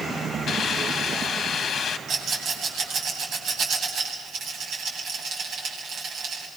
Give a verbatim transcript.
(no speech)